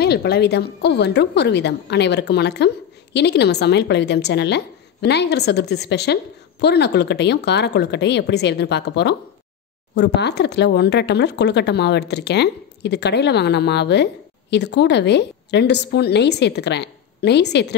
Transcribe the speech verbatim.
சமையல் பலவிதம் ஒவ்வொன்றும் ஒரு விதம். அனைவருக்கும் வணக்கம். இன்றைக்கி நம்ம சமையல் பலவிதம் சேனலில் விநாயகர் சதுர்த்தி ஸ்பெஷல் பூரண கொழுக்கட்டையும் கார கொழுக்கட்டையும் எப்படி செய்கிறதுன்னு பார்க்க போகிறோம். ஒரு பாத்திரத்தில் ஒன்றரை டம்ளர் கொழுக்கட்டை மாவு எடுத்திருக்கேன். இது கடையில் வாங்கின மாவு. இது கூடவே ரெண்டு ஸ்பூன் நெய் சேர்த்துக்கிறேன். நெய் சேர்த்துட்டு